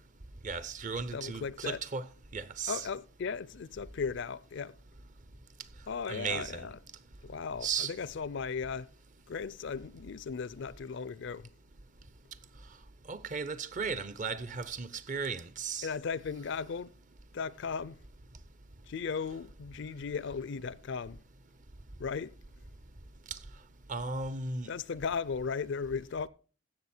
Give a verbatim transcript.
Yes, you're going to Double do click, click toy. Yes. Oh, oh, yeah, it's it's up here now. Yeah. Oh, amazing. Yeah, yeah. Wow. I think I saw my uh, grandson using this not too long ago. Okay, that's great. I'm glad you have some experience. And I type in goggle dot com, G O G G L E dot com, right? Um, That's the goggle, right? There we talk.